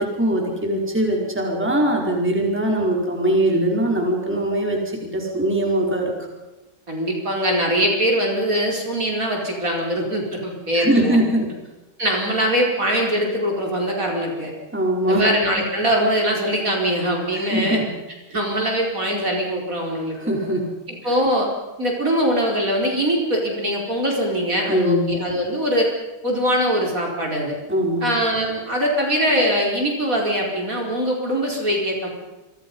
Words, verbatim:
அதுக்கும் ஒதுக்கி வச்சு வச்சா தான் அது விருந்தா நமக்கு அமையும். இல்லன்னா நமக்கு நம்மே வச்சுக்கிட்ட சூனியமா தான் இருக்கும். கண்டிப்பாங்க. நெறைய பேர் வந்து சூனியம் தான் வச்சுக்கிறாங்க விருந்துன்ற பேர்ல. நம்மளாவே பாயிண்ட் எடுத்து குடுக்குறோம் சொந்தக்காரனுக்கு. இந்த ஆமா. மாரி நாளைக்கு ஃப்ரெண்டா வரும்போது இதெல்லாம் சொல்லி காமி அப்படின்னு நம்மளாவே பாயிண்ட்ஸ் அள்ளி குடுக்குறோம் அவங்களுக்கு. இப்போ இந்த குடும்ப உணவுகள்ல வந்து இனிப்பு இப்ப நீங்க பொங்கல் சொன்னீங்க. அது ஓகே. ம். அது வந்து ஒரு பொதுவான ஒரு சாப்பாடு அது. ஆ ஆமா. அத தவிர இனிப்பு வகை அப்டின்னா, உங்க குடும்ப சுவைக்கு ஏத்த